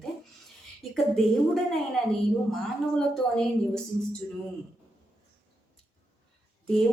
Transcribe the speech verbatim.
అంటే ఇక దేవుడనైనా నేను మానవులతోనే నివసించును. దేవుడు